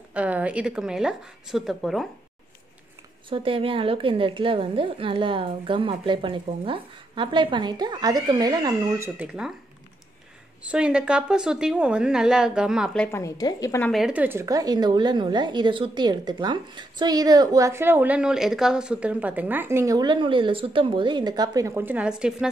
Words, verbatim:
இதுக்கு மேலே சுற்ற போகிறோம். ஸோ தேவையான அளவுக்கு இந்த இடத்துல வந்து நல்லா கம் அப்ளை பண்ணிக்கோங்க. அப்ளை பண்ணிவிட்டு அதுக்கு மேலே நம்ம நூல் சுற்றிக்கலாம். ஸோ இந்த கப்பை சுற்றியும் வந்து நல்லா கம் அப்ளை பண்ணிவிட்டு இப்போ நம்ம எடுத்து வச்சுருக்க இந்த உள்ள நூலை இதை சுற்றி எடுத்துக்கலாம். ஸோ இது ஆக்சுவலாக உள்ள நூல் எதுக்காக சுற்றுன்னு பார்த்தீங்கன்னா, நீங்கள் உள்ள நூல் இதில் சுற்றும் போது இந்த கப் இன்னும் கொஞ்சம் நல்லா ஸ்டிஃப்னஸ்